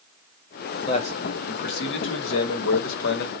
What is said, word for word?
Lastly, he proceeded to examine where this planet